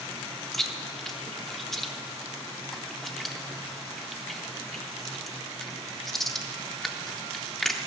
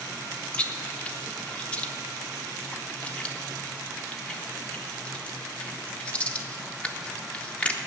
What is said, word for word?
(no speech)